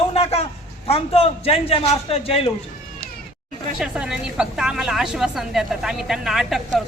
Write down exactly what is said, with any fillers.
नका थांबतो. जय जय महाराष्ट्र, जय लवजी. प्रशासनाने फक्त आम्हाला आश्वासन देतात, आम्ही त्यांना अटक करतो.